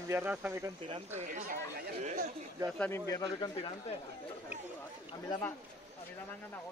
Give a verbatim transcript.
Invierno hasta mi continente. ¿Sí? Ya está en invierno mi continente. A mí la, ma a mí la manga me agota.